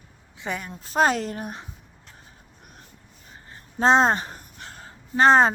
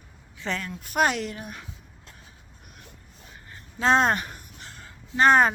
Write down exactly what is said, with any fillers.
แสงไฟนะหน้าหน้า